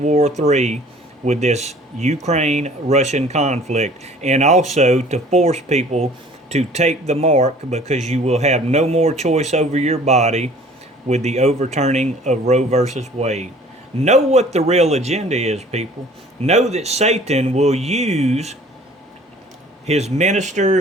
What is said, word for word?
War Three with this Ukraine-Russian conflict, and also to force people to take the mark, because you will have no more choice over your body with the overturning of Roe versus Wade. Know what the real agenda is, people. Know that Satan will use his ministers